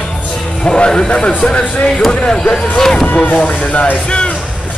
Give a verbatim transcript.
All right, remember Center Stage, we're going to have Gretchen Williams performing tonight.